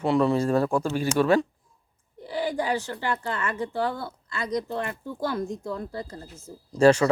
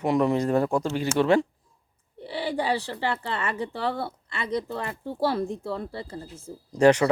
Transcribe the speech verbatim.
পনেরো মিনিট দিবেন। কত বিক্রি করবেন? এই দেড়শো টাকা। আগে তো আগে তো একটু কম দিত, অন্ত এখানে কিছু দেড়শো